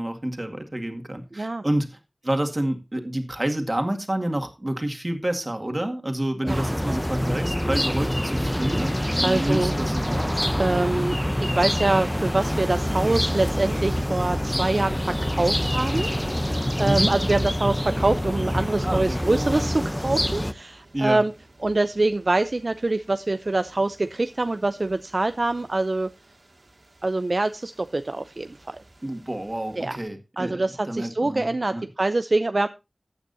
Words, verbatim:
man auch hinterher weitergeben kann. Ja. Und war das denn äh, die Preise damals waren ja noch wirklich viel besser, oder? Also, wenn du das jetzt mal so vergleichst, Preise heute zu früher, wie Also, nimmst du das wahr? ähm, ich weiß ja, für was wir das Haus letztendlich vor zwei Jahren verkauft haben. Ähm, Mhm. also, wir haben das Haus verkauft, um 'n anderes, Ah, neues, okay. größeres zu kaufen. Ja. Ähm, und deswegen weiß ich natürlich, was wir für das Haus gekriegt haben und was wir bezahlt haben. Also also, mehr als das Doppelte auf jeden Fall. Boah, wow, Ja, okay. also, Äh, das hat dann sich merkt so man, geändert, die ja. Preise, deswegen aber